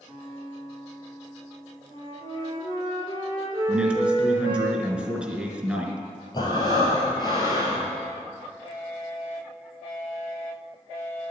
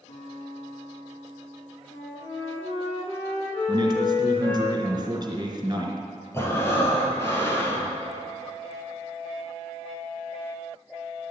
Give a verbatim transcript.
When it was three hundred forty-eighth night,